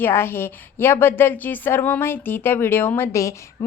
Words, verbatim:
आहे याबद्दलची सर्व माहिती त्या व्हिडिओमध्ये